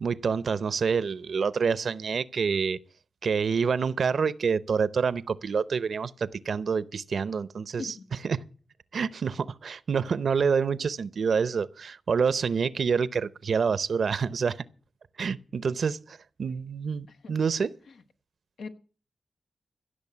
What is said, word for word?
muy tontas, no sé, el, el otro día soñé que, que iba en un carro y que Toretto era mi copiloto y veníamos platicando y pisteando, entonces no, no, no le doy mucho sentido a eso. O luego soñé que yo era el que recogía la basura, o sea, entonces, mm, no sé.